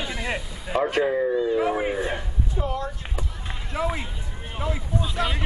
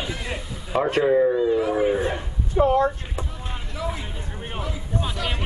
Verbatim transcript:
Archer. Let's go, Arch. Joey. Joey, full seven.